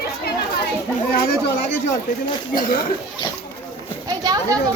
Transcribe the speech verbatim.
আগে চল আগে চল পেছনে এই যাও যাও